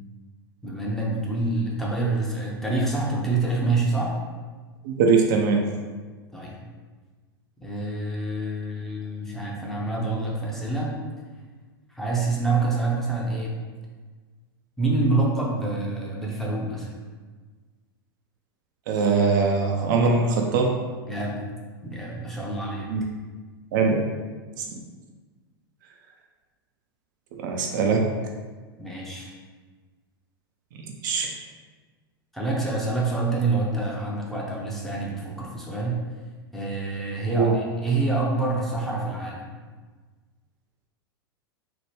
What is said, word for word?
بما انك بتقول التغير الس- التاريخ، صح؟ انت قلت لي تاريخ، ماشي صح؟ تاريخ تمام. طيب. أه مش عارف، انا عمال ادور لك في اسئله. حاسس ان انا ممكن اسالك مثلا ايه. مين الملقب ب- بالفاروق مثلا؟ آه عمر بن الخطاب. جامد. جامد ما شاء الله عليك. حلو. أسألك. ماشي. خليني أس- اسالك سؤال تاني لو انت عندك وقت، او لسه يعني بتفكر في سؤال. أه هي ايه هي اكبر صحراء في العالم؟